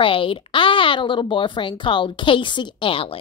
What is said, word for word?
I had a little boyfriend called Casey Allen.